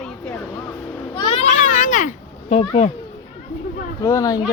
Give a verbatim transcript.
போ போ நான் இங்கே